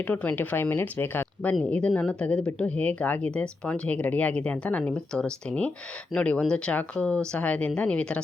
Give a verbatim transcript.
To twenty five minutes ಬೇಕಾಗ ಬನ್ನಿ ಇದು ನಾನು ತೆಗೆದುಬಿಟ್ಟು ಹೇಗಾಗಿದೆ ಸ್ಪಾಂಜ್ ಹೇಗೆ ರೆಡಿ ಆಗಿದೆ ಅಂತ ನಾನು ನಿಮಗೆ ತೋರಿಸ್ತೀನಿ. ನೋಡಿ, ಒಂದು ಚಾಕು ಸಹಾಯದಿಂದ ನೀವು ಈ ಥರ